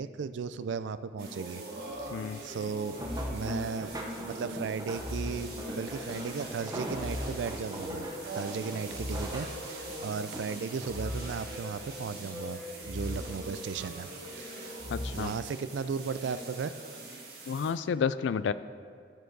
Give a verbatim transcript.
एक जो सुबह वहाँ पे पहुँचेगी। सो मैं मतलब फ्राइडे की बल्कि फ्राइडे की थर्सडे की नाइट पे बैठ जाऊँगा, थर्सडे की नाइट की टिकट है और फ्राइडे की सुबह पे मैं आपके वहाँ पे पहुँच जाऊँगा जो लखनऊ का स्टेशन है। अच्छा, वहाँ से कितना दूर पड़ता है आपका घर? वहाँ से दस किलोमीटर।